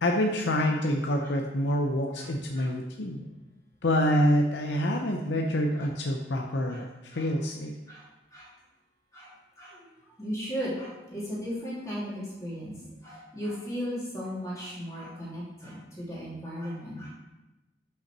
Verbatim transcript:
I've been trying to incorporate more walks into my routine, but I haven't ventured onto proper trails lately. You should. It's a different kind of experience. You feel so much more connected to the environment.